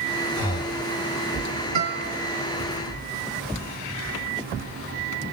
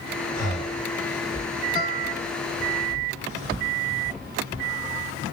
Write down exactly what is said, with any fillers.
(no speech)